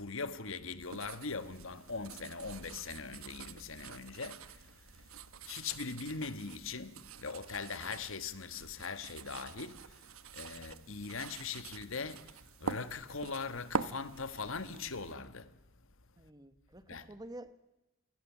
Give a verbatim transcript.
furya furya geliyorlardı ya bundan on sene, on beş sene önce, yirmi sene önce. Hiçbiri bilmediği için ve otelde her şey sınırsız, her şey dahil, e, iğrenç bir şekilde rakı kola, rakı fanta falan içiyorlardı. Rakı kolayı